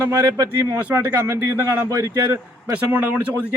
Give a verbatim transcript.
പറ്റി മോശമായിട്ട് കമന്റ് ചെയ്യുന്ന കാണുമ്പോൾ എനിക്ക് ഒരു വിഷമമുണ്ട്. അതുകൊണ്ട് ചോദിക്കാൻ